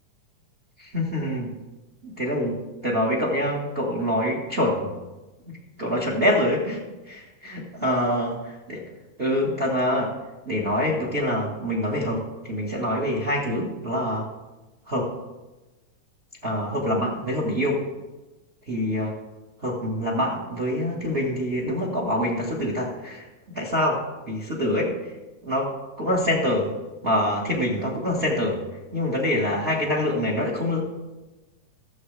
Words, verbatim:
Thế là tớ nói với cậu nhá, cậu nói chuẩn, cậu nói chuẩn đét rồi đấy. Ờ, để, ừ, thật là để nói đầu tiên là mình nói về hợp thì mình sẽ nói về hai thứ, đó là hợp, ờ, hợp làm bạn với hợp để yêu. Thì ờ, hợp làm bạn với Thiên Bình thì đúng là cậu bảo mình là sư tử thật. Tại sao? Vì sư tử ấy nó cũng là center, mà Thiên Bình nó cũng là center, nhưng mà vấn đề là hai cái năng lượng này nó lại không